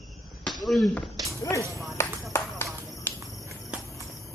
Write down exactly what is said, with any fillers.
Uy!